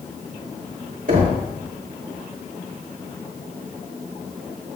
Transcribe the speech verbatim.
(no speech)